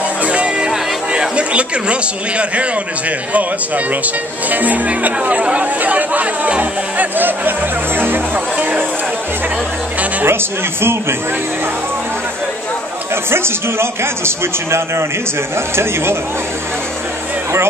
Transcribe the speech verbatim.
Look, look at Russell. He got hair on his head. Oh, that's not Russell. Russell, you fooled me. Now, Fritz is doing all kinds of switching down there on his end. I'll tell you what. We're all